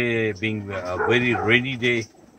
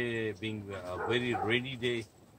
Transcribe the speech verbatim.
Being a very rainy day,